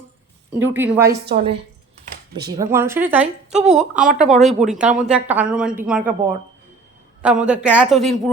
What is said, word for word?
Routine wise চলে, বেশিরভাগ মানুষেরই তাই। তবুও আমারটা বড়ই বোরিং, তার মধ্যে একটা আনরোমান্টিক মার্কা বর, তার মধ্যে একটা এতদিন পুরো